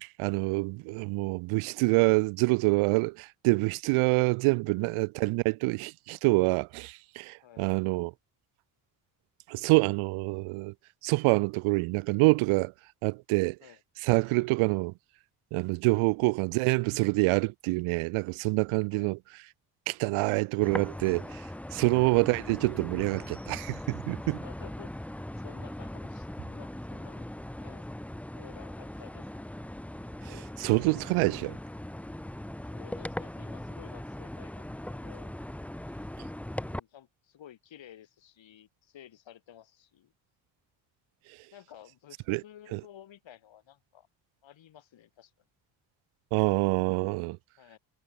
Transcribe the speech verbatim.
あの、もう物質がゾロゾロある。で、物質が全部な足りないとひ人は、はい。あの、そう、あの、ソファーのところになんかノートがあって、はい。サークルとかの、あの情報交換全部それでやるっていうね、なんかそんな感じはい。の汚いところがあって、その話題でちょっと盛り上がっちゃった。ああ、そんな感じなんですね。そんなのがあったんですね。想像つかないでしょ。想像つかないですね。ちゃんすごい綺麗ですし、整理されてますし、なんか仏それ、塔みたいのはなんかありますね、確かに。ああ、はい。